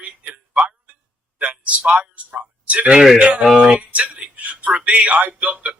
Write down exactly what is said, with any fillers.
an environment that inspires productivity and um, creativity. For me, I built the